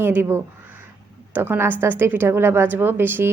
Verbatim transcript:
নিয়ে দিব। তখন আস্তে আস্তে পিঠাগুলা ভাজবো, বেশি